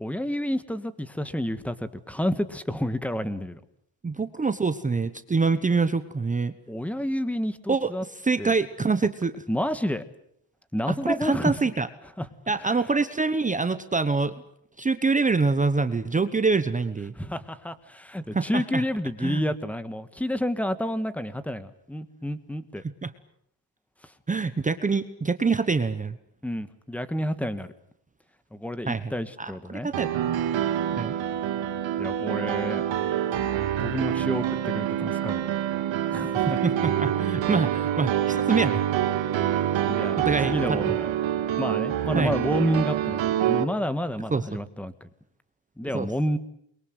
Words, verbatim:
親指に一つだって人差し指に指二つだって関節しか思い浮かばないんだけど。僕もそうですね。ちょっと今見てみましょうかね。親指に一つだって。お、正解、関節。マジで謎これ簡単すぎた。あ, あの、これちなみに、あの、ちょっとあの、中級レベルの謎なんで、上級レベルじゃないんで。中級レベルでギリギリだったら、なんかもう聞いた瞬間頭の中にハテナが、んんんって。逆に、逆にハテナになる。うん、逆にハテナになる。これでいち対いちってことね。はいはい、いや、これ、僕にも塩を送ってくれて助かる。まあ、まあ、一つ目やね。お互い。次のこと。まあね、まだまだウォーミングアップ、はい、まだまだまだ始まったばっかり。では、問題。